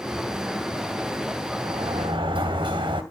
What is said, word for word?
(no speech)